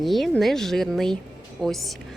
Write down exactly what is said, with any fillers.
Ні, не жирний. Ось.